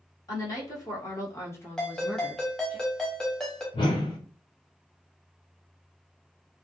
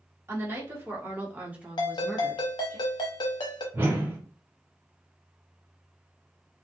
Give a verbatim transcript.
On the night before Arnold Armstrong was murdered,